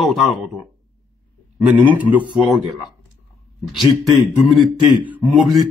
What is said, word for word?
o t'a yɔrɔ dɔn mais ninnu tun bɛ fɔrɔn de la jete dumunité mobili